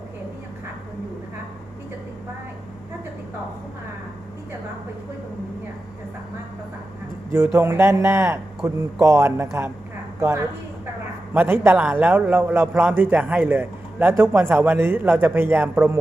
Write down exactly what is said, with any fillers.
เพจที่ยังขาดคนอยู่นะคะที่จะติดป้ายถ้าจะติดต่อเข้ามาที่จะรับไปช่วยตรงนี้เนี่ยจะสามารถประสานทางอยู่ตรงด้านหน้าคุณกรนะครับกรมาที่ตลาดแล้วเราเราพร้อมที่จะให้เลยแล้วทุกวันเสาร์วันนี้เราจะพยายามโปรโมท